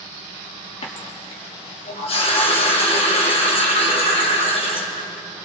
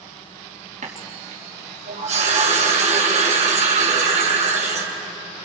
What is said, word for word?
(no speech)